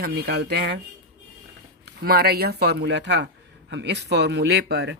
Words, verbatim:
हम निकालते हैं। हमारा यह फॉर्मूला था, हम इस फॉर्मूले पर